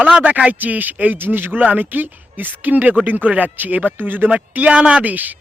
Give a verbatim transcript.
আলাদা খাইছিস, এই জিনিসগুলো আমি কি স্ক্রিন রেকর্ডিং করে রাখছি। এবার তুই যদি আমার টিয়া না দিস